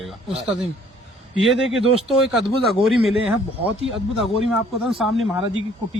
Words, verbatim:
उसका दिन ये देखिए दोस्तों, एक अद्भुत अघोरी मिले हैं, बहुत ही अद्भुत अघोरी। मैं आपको बताऊं, सामने महाराज जी की कुटी